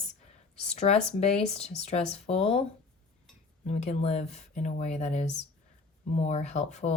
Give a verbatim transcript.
stress-based, stressful, and we can live in a way that is more helpful